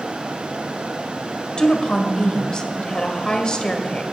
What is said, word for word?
stood upon beams that had a high staircase.